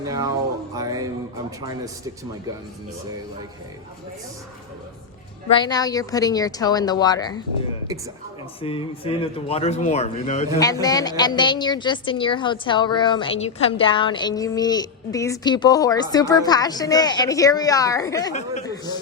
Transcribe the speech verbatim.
Now I'm I'm trying to stick to my guns and say like, hey, it's... Right now you're putting your toe in the water. Yeah, exactly. And seeing seeing that the water's warm, you know. And then and then you're just in your hotel room and you come down and you meet these people who are super passionate, and here we are.